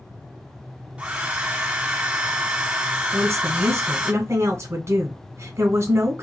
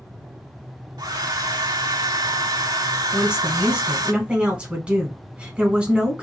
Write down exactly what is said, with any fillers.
Once they missed it, nothing else would do. There was no